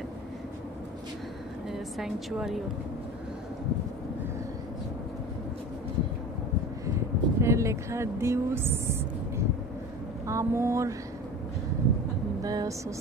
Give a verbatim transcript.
सैंक्चुआरी লেখা দিউস আমর